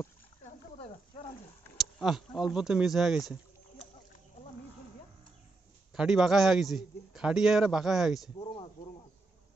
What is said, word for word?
আহ অল্পতে মিস হয়ে গেছে খাটি বাঁকা হয়ে গেছে খাটি এবারে বাঁকা হয়ে গেছে